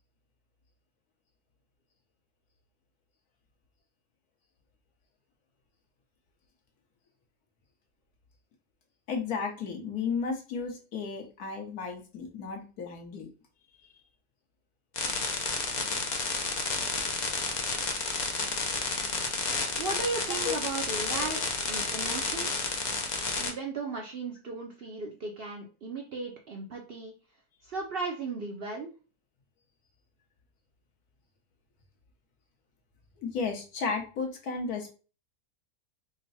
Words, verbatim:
Exactly. We must use A I wisely, not blindly. What do you think about A I in emotions? Even though machines don't feel, they can imitate empathy surprisingly well. Yes, chatbots can respond